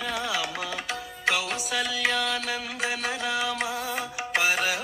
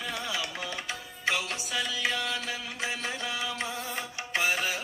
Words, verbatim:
Rama కౌసల్యానందన Rama